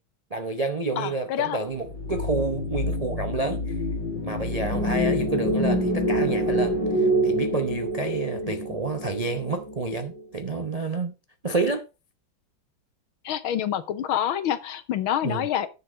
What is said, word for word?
Là người dân ví dụ như Ờ, là cái đó tưởng tượng như một cái khu nguyên cái khu rộng lớn mà bây giờ hông ai dựng cái đường nó lên thì tất cả các nhà phải lên, thì biết bao nhiêu cái, a, tiền của thời gian mất của người dân, thì nó nó nó nó phí lắm. Ê, nhưng mà cũng khó nha, mình nói thì nói Ừm. vậy,